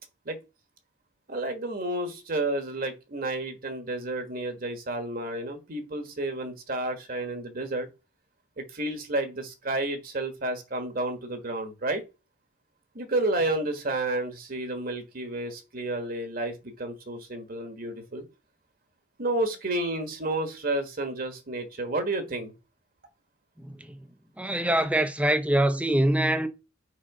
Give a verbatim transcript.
Like I like the most uh, is like night and desert near Jaisalmer. You know, people say when stars shine in the desert, it feels like the sky itself has come down to the ground, right? You can lie on the sand, see the Milky Ways clearly. Life becomes so simple and beautiful. No screens, no stress, and just nature. What do you think? Uh, yeah, that's right, Yasin. And